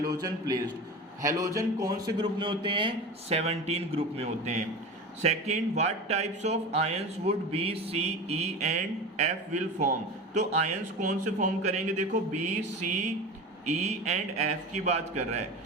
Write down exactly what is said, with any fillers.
Halogen placed, halogen कौन से group में होते हैं? सेवनटीन ग्रुप में होते हैं। Second, what types of ions would be, C, E and F will form, तो आयंस कौन से फॉर्म करेंगे? देखो B, C, E and F की बात कर रहा है।